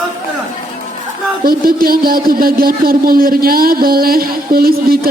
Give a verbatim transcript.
Untuk yang nggak kebagian formulirnya boleh tulis di